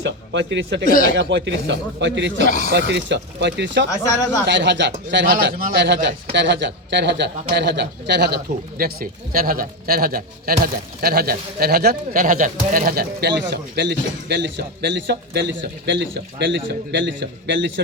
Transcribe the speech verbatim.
পঁয়ত্রিশশো টাকা জায়গা পঁয়ত্রিশশো পঁয়ত্রিশশো পঁয়ত্রিশশো পঁয়ত্রিশশো চার হাজার চার হাজার চার হাজার চার হাজার চার হাজার চার হাজার চার হাজার থু দেখছি চার হাজার চার হাজার চার হাজার চার হাজার চার হাজার চার হাজার চার হাজার বিয়াল্লিশশো বিয়াল্লিশশো বিয়াল্লিশশো বিয়াল্লিশশো বিয়াল্লিশশো বিয়াল্লিশশো বিয়াল্লিশশো বিয়াল্লিশশো বিয়াল্লিশশো